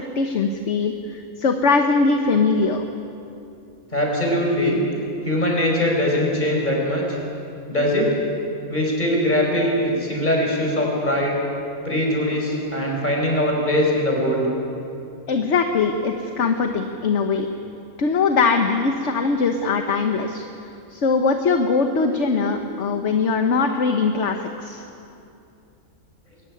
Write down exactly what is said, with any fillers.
expectations feel surprisingly familiar. Absolutely. Human nature doesn't change that much, does it? We still grapple with similar issues of pride, prejudice, and finding our place in the world. Exactly, it's comforting in a way to know that these challenges are timeless. So, what's your go to genre uh, when you're not reading classics?